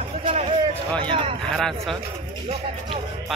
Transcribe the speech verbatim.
यहाँ धारा छ।